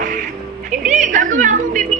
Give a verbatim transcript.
Hindi, gagawa akong bibigyan.